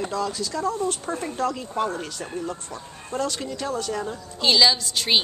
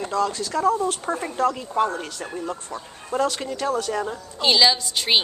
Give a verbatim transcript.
Dogs. He's got all those perfect doggy qualities that we look for. What else can you tell us, Anna? He oh. loves treats.